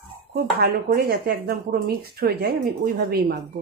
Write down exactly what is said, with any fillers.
খুব ভালো করে যাতে একদম পুরো মিক্সড হয়ে যায় আমি ওইভাবেই মাখবো।